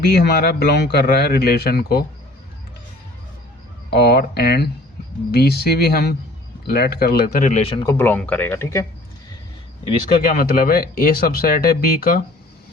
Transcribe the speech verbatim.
भी हमारा बिलोंग कर रहा है रिलेशन को, और एंड बी सी भी हम लेट कर लेते हैं रिलेशन को बिलोंग करेगा। ठीक है, इसका क्या मतलब है, ए सबसेट है बी का